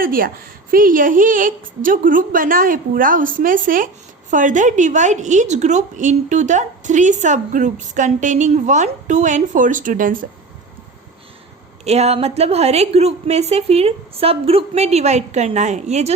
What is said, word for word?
दिया। फिर यही एक जो ग्रुप बना है पूरा, उसमें से further divide each group into the three सब groups containing one two and four students. मतलब हर एक ग्रुप में से फिर सब ग्रुप में डिवाइड करना है। ये जो